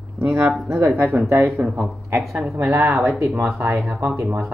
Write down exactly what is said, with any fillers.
นี่ครับถ้าเกิดใครสนใจส่วนของ Action Camera ไว้ติดมอเตอร์ไซค์ครับกล้องติดมอเตอร์ไซค์